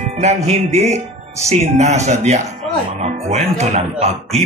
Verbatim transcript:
nang hindi sinasadya. Mga kwento ng pag